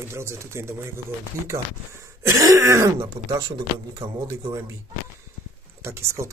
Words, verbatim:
Drodzy, tutaj do mojego gołębnika, na poddaszu do gołębnika młodych gołębi, takie schody.